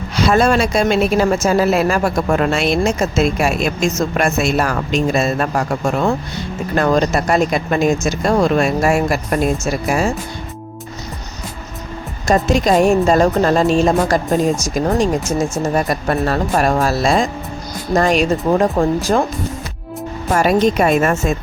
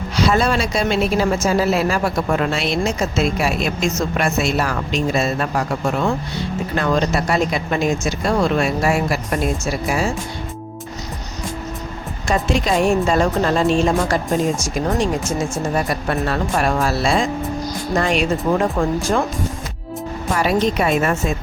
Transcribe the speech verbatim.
Hello வணக்கம். இன்றைக்கி நம்ம சேனலில் என்ன பார்க்க போகிறோன்னா எண்ணெய் கத்திரிக்காய் எப்படி சூப்பராக செய்யலாம் அப்படிங்கிறது தான் பார்க்க போகிறோம். இதுக்கு நான் ஒரு தக்காளி கட் பண்ணி வச்சுருக்கேன், ஒரு வெங்காயம் கட் பண்ணி வச்சுருக்கேன். கத்திரிக்காயை இந்த அளவுக்கு நல்லா நீளமாக கட் பண்ணி வச்சுக்கணும். நீங்கள் சின்ன சின்னதாக கட் பண்ணாலும் பரவாயில்ல. நான் இது கூட கொஞ்சம் பரங்கிக்காய் தான் சேர்த்து